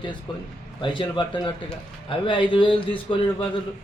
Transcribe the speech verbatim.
చేసుకొని పైసలు పట్టనట్టుగా అవే ఐదు వేలు తీసుకొని బదులు